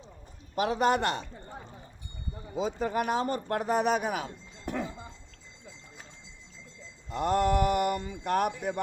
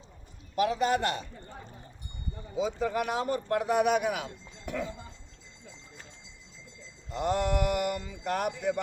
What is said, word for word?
परदादा, गोत्र का नाम और परदादा का नाम। हम का